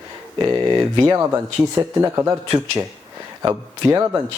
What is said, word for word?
e, Viyana'dan Çin Seddi'ne kadar Türkçe. Ya, Viyana'dan